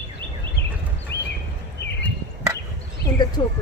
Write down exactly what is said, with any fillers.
இந்த சோப்பு